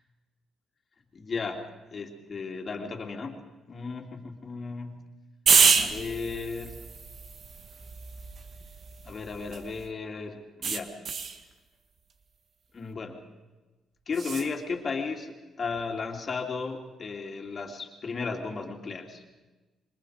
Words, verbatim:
Ya, este, dale, me toca a mí, ¿no? Mm, A ver, a ver, a ver, a ver. Ya. Mm, Bueno, quiero que me digas qué país ha lanzado eh, las primeras bombas nucleares.